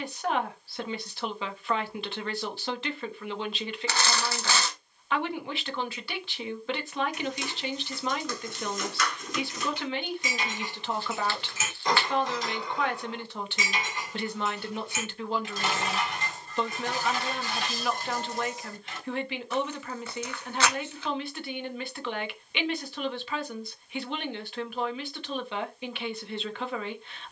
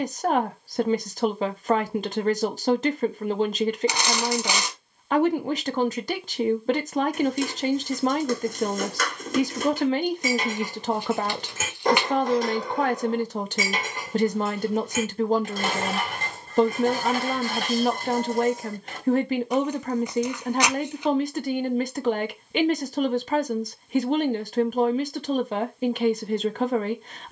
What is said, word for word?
"Yes, sir," said Missus Tulliver, frightened at a result so different from the one she had fixed her mind on. "I wouldn't wish to contradict you, but it's like enough he's changed his mind with this illness. He's forgotten many things he used to talk about." His father remained quiet a minute or two, but his mind did not seem to be wandering again. Both mill and land had been knocked down to Wakeham, who had been over the premises and had laid before Mister Deane and Mister Glegg, in Missus Tulliver's presence, his willingness to employ Mister Tulliver, in case of his recovery,